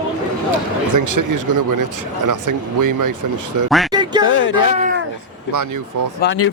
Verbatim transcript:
I think City is going to win it, and I think we may finish third. Third, yeah. Man U fourth. Man U